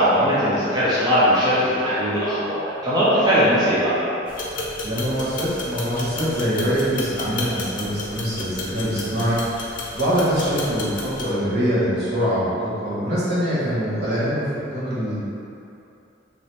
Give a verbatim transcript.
عملية الذكاء الصناعي بيشارك في تحليل الأخبار كمرات فعل الناس إيه بقى؟ لما مؤسسات مؤسسات زي ريت استعملت استخدام الذكاء الاصطناعي، بعض الناس شافوا خطوة إيجابية للسرعة والدقة، وناس تانية كانوا قلقانين من فقدان